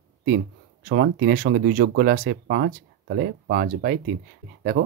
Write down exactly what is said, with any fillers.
তিন সমান তিনের সঙ্গে দুই যোগ করলে আসে পাঁচ, তাহলে পাঁচ বাই তিন। দেখো